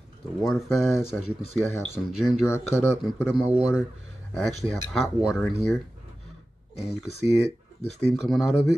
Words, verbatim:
the water fast. As you can see, I have some ginger I cut up and put in my water. I actually have hot water in here, and you can see it, the steam coming out of it.